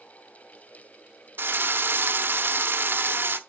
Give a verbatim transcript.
(no speech)